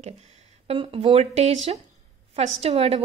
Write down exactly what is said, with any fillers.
അപ്പം voltage first word